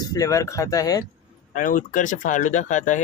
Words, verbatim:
Flavour खात आहे आणि उत्कर्ष फालुदा खात आहे.